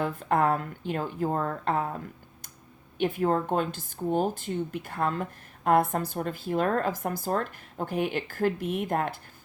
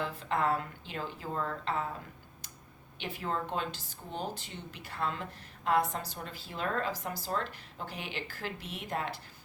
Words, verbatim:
of, um, you know, your, um, if you're going to school to become uh, some sort of healer of some sort, okay, it could be that